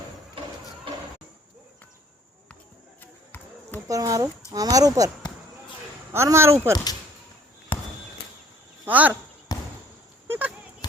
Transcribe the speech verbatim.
ऊपर मारो, हाँ मारो ऊपर, और मारो ऊपर, और